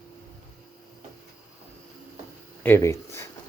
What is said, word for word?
Evet.